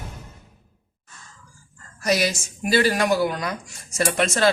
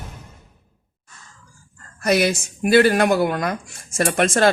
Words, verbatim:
hi guys, இந்த video என்ன பார்க்க போறோம்னா சில பல்சர்